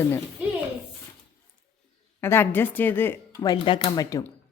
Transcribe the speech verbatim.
അത് അഡ്ജസ്റ്റ് ചെയ്ത് വലുതാക്കാൻ പറ്റും.